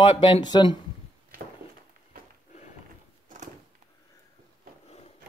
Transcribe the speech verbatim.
Right, Benson.